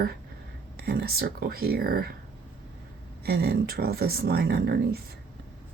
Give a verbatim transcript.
and a circle here, and then draw this line underneath.